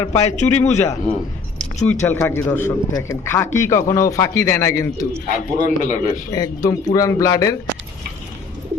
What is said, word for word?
পায়ে চুরি মুজা চুইঠাল খাকি। দর্শক দেখেন খাকি কখনো ফাঁকি দেয় না কিন্তু, আর পুরান ব্লাডের, একদম পুরান ব্লাডের।